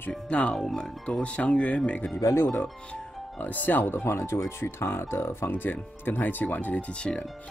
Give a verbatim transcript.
剧。那我们都相约每个礼拜六的呃下午的话呢，就会去他的房间跟他一起玩这些机器人。